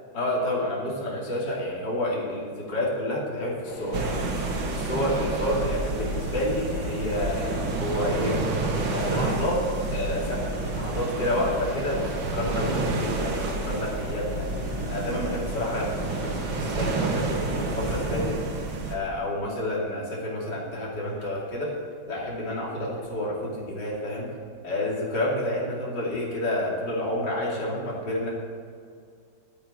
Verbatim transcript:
اه طبعا، بص انا شاشه يعني هو ال- الذكريات كلها بتتعمل في الصور. الصور الصور يعني بالنسبه لي هي هو هي لحظات، آه، ثابته، لحظات كده واقفه كده بتفكرنا بيها، بتفكرنا بايام. انا دايما بحب الصراحه السفر الفتره اللي فاتت، آه، او مثلا اسافر مثلا دهب زي ما انت كده. لا احب ان انا اخد اخد صور، اخد فيديوهات، فاهم؟ آه، الذكريات بتاعتنا تفضل ايه كده طول العمر عايشه مهما كبرنا.